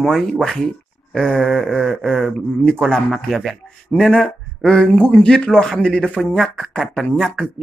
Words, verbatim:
mooy waxi Nicolas Machiavel nee na njiit loo xam ne lii dafa ñàkk kàttan ñàkk